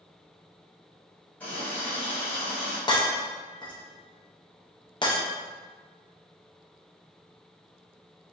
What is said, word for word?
(no speech)